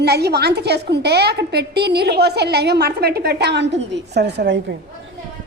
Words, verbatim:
నది వాంతి చేసుకుంటే అక్కడ పెట్టి నీళ్లు పోసేళ్ళి అవి మడత పెట్టి పెట్టామంటుంది. సరే సరే అయిపోయింది.